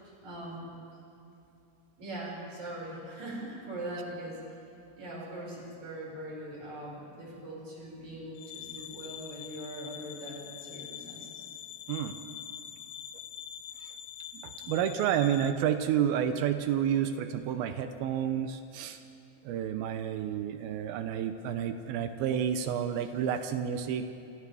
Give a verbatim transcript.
Um, yeah, sorry for that because yeah, of course it's very very um, difficult to be able to sleep well when you are under that circumstances. Mm. But I try. I mean, I try to I try to use, for example, my headphones, uh, my uh, and I and I and I play some like relaxing music.